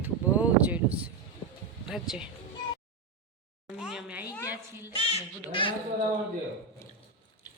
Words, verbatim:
તો બહુ ચડ્યું છે સાચે અમે આવી ગયા છીએ